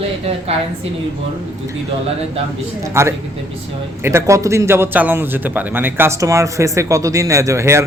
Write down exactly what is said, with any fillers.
এটা কারেন্সি নির্ভর, যদি ডলারের দাম বেশি থাকে সেক্ষেত্রে বেশি হয়। এটা কতদিন যাবত চালানো যেতে পারে, মানে কাস্টমার ফেসে কতদিন হেয়ার